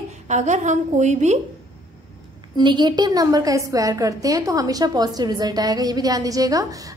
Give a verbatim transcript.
अगर हम कोई भी निगेटिव नंबर का स्क्वायर करते हैं तो हमेशा पॉजिटिव रिजल्ट आएगा, ये भी ध्यान दीजिएगा।